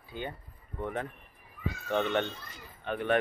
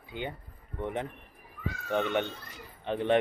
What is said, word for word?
ठीक है गोलन। तो अगला अगला